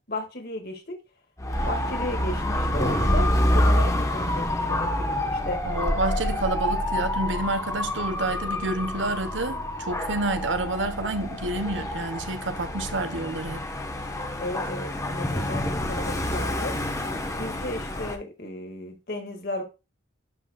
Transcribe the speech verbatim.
Bahçeli'ye geçtik. Bahçeli'ye geçmiştik. İşte, Bahçeli kalabalıktı ya. Dün benim arkadaş da oradaydı. Bir görüntülü aradı. Çok fenaydı. Arabalar falan giremiyor. Yani şey kapatmışlardı yolları. Bizde işte e, denizler